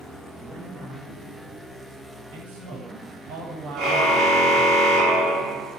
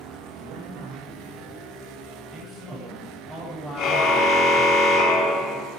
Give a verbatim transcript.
All the while.